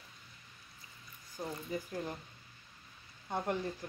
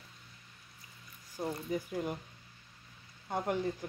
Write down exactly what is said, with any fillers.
So this will have a little